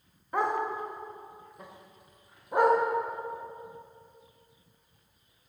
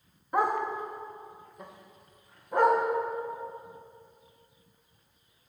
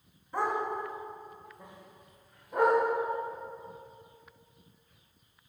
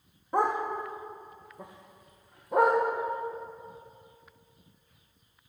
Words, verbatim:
(no speech)